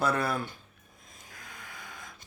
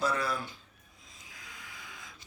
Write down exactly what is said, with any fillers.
पर